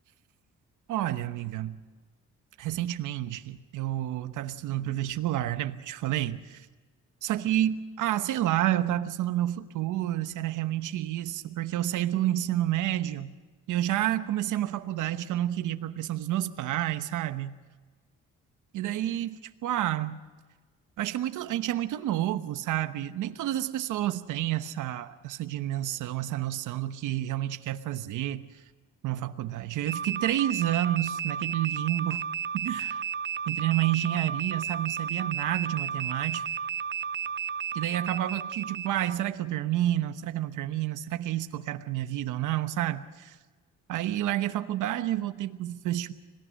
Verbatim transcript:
Olha, amiga, recentemente eu estava estudando para o vestibular, lembra que eu te falei? Só que, ah, sei lá, eu estava pensando no meu futuro, se era realmente isso, porque eu saí do ensino médio e eu já comecei uma faculdade que eu não queria por pressão dos meus pais, sabe? E daí, tipo, ah, eu acho que é muito, a gente é muito novo, sabe? Nem todas as pessoas têm essa, essa dimensão, essa noção do que realmente quer fazer numa faculdade. Eu fiquei três anos naquele limbo. Entrei numa engenharia, sabe? Não sabia nada de matemática. E daí acabava que, tipo, ai, será que eu termino? Será que eu não termino? Será que é isso que eu quero pra minha vida ou não, sabe? Aí larguei a faculdade, voltei pro vestibular.